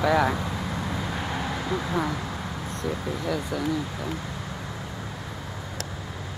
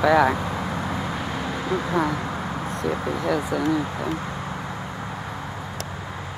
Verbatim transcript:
back. Okay, let's see if he has anything.